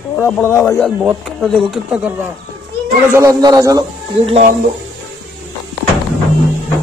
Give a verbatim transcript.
थोड़ा पड़ रहा भैया, बहुत कर रहा, देखो कितना कर रहा है। चलो चलो अंदर है, चलो गेट लगा दो।